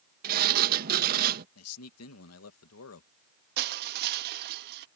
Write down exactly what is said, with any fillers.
I sneaked in when I left the door open.